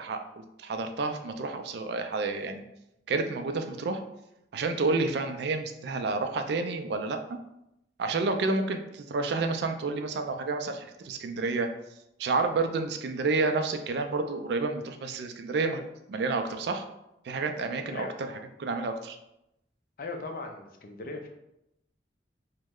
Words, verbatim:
ح- حضرتها في مطروح أو سو- يعني كانت موجودة في مطروح، عشان تقول لي فعلا هي مستاهلة أروحها تاني ولا لأ. عشان لو كده ممكن ترشح لي مثلا، تقول لي مثلا لو حاجة مثلا في حتة في اسكندرية. عشان عارف برضه إن اسكندرية نفس الكلام برضه قريبة من مطروح، بس اسكندرية مليانة أكتر صح؟ في حاجات أماكن أو ايوه، أكتر حاجات ممكن أعملها أكتر. ايوه طبعا اسكندريه